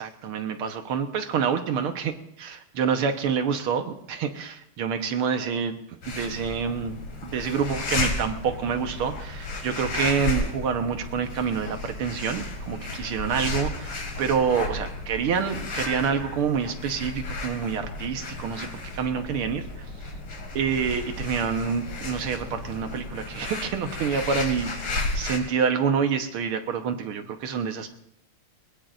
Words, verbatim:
Exactamente, me pasó con, pues, con la última, ¿no? Que yo no sé a quién le gustó. Yo me eximo de ese, de ese, mm, de ese grupo porque a mí tampoco me gustó. Yo creo que mm, jugaron mucho con el camino de la pretensión, como que quisieron algo, pero, o sea, querían, querían algo como muy específico, como muy artístico, no sé por qué camino querían ir. Eh, y terminaron, no sé, repartiendo una película que, que no tenía para mí sentido alguno y estoy de acuerdo contigo. Yo creo que son de esas